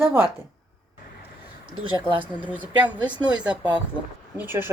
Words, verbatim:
давати. Дуже класно, друзі. Прям весною запахло. Нічого, що